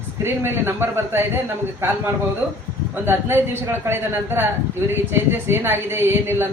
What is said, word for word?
Screen ಮೇಲೆ number ಬರ್ತಾ ಇದೆ, ನಮಗೆ ಕಾಲ್ ಮಾಡಬಹುದು. ಒಂದು ಹದಿನೈದು ದಿವಸಗಳ ಕಳೆದ ನಂತರ ಇವರಿಗೆ ಚೇಂಜಸ್ ಏನಾಗಿದೆ ಏನಿಲ್ಲ